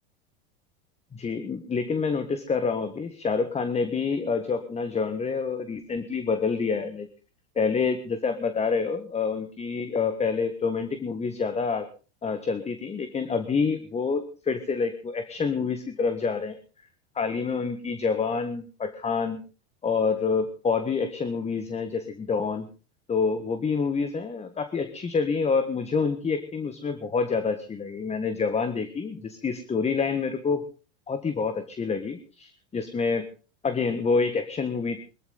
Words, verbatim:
जी, लेकिन मैं नोटिस कर रहा हूँ अभी शाहरुख खान ने भी अ, जो अपना जॉनर है वो रिसेंटली बदल दिया है। लाइक पहले जैसे आप बता रहे हो अ, उनकी अ, पहले रोमांटिक मूवीज ज्यादा अ, चलती थी, लेकिन अभी वो फिर से लाइक वो एक्शन मूवीज की तरफ जा रहे हैं। हाल ही में उनकी जवान, पठान और और भी एक्शन मूवीज हैं जैसे डॉन, तो वो भी मूवीज हैं काफी अच्छी चली और मुझे उनकी एक्टिंग उसमें बहुत ज्यादा अच्छी लगी। मैंने जवान देखी जिसकी स्टोरी लाइन मेरे को बहुत ही बहुत अच्छी लगी, जिसमें अगेन वो एक एक्शन मूवी